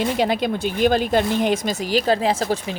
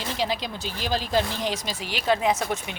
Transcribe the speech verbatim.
नहीं कहना कि मुझे ये वाली करनी है, इसमें से ये करना है, ऐसा कुछ भी नहीं।